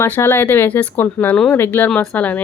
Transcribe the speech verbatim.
మసాలా అయితే వేసేసుకుంటున్నాను, రెగ్యులర్ మసాలానే.